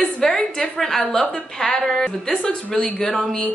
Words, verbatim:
It's very different. I love the pattern, but this looks really good on me.